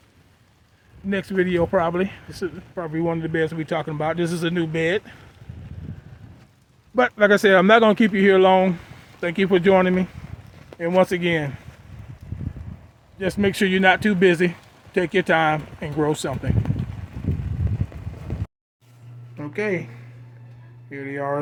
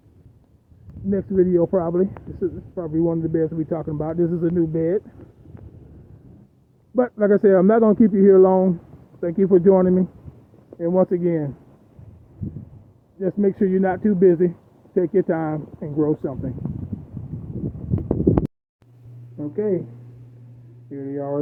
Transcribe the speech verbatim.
next video probably. This is probably one of the beds we'll be talking about. This is a new bed. But like I said, I'm not going to keep you here long. Thank you for joining me. And once again, just make sure you're not too busy. Take your time and grow something. Okay, here they are.